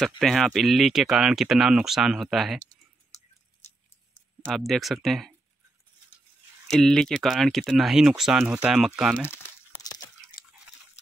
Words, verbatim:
सकते हैं आप इल्ली के कारण कितना नुकसान होता है। आप देख सकते हैं इल्ली के कारण कितना ही नुकसान होता है मक्का में।